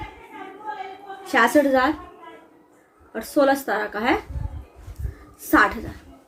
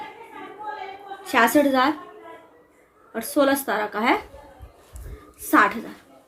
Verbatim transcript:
छियासठ हजार और सोलह सतारह का है साठ हजार।